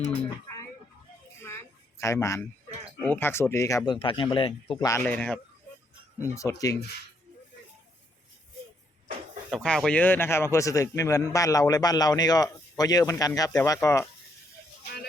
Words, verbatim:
อืมขายหมานโอ้ผักสดดีครับเบิ่งผักยังแมลงทุกร้านเลยนะครับอืมสดจริงกับข้าวก็เยอะนะครับอำเภอสตึกไม่เหมือนบ้านเราเลยบ้านเรานี่ก็ก็เยอะเหมือนกันครับแต่ว่าก็